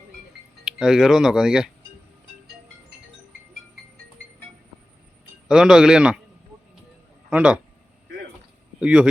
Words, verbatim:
അത് കയറുമെന്ന് നോക്കാം നിൽക്കേ. അതുകൊണ്ടോ കിളിയെണ്ണ ഉണ്ടോ? അയ്യോ